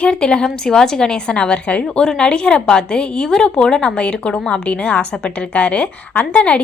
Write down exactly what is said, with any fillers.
நடிகர் திலகம் சிவாஜி கணேசன் அவர்கள் ஒரு நடிகரை பார்த்து இவரை போல நம்ம இருக்கணும் அப்படின்னு ஆசைப்பட்டிருக்காரு. அந்த நடிகர்